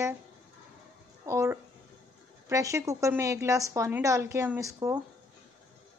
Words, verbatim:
है और pressure cooker में एक गिलास पानी डाल के हम इसको